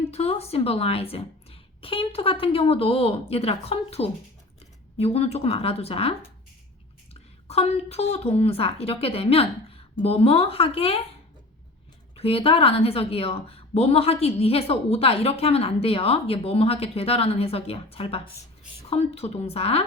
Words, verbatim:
to symbolize. came to 같은 경우도 얘들아 come to 요거는 조금 알아두자. come to 동사 이렇게 되면 뭐뭐 하게 되다 라는 해석이에요. 뭐뭐 하기 위해서 오다 이렇게 하면 안 돼요. 이게 뭐뭐 하게 되다 라는 해석이야. 잘 봐. come to 동사